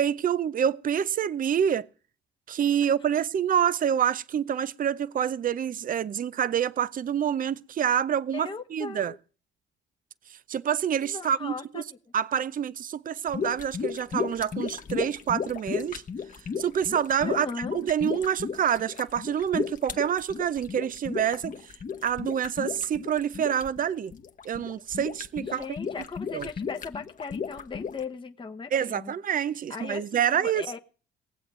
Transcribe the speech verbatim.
aí que eu, eu percebi que eu falei assim, nossa, eu acho que então a esporotricose deles é, desencadeia a partir do momento que abre alguma Meu ferida. Tipo assim, eles estavam tipo, aparentemente super saudáveis, acho que eles já estavam já com uns três, quatro meses, super saudáveis, uhum. até não ter nenhum machucado. Acho que a partir do momento que qualquer machucadinho que eles tivessem, a doença se proliferava dali. Eu não sei te explicar. Gente, é como se já tivesse a bactéria então, dentro deles, então, né? Exatamente, isso, mas era isso. É...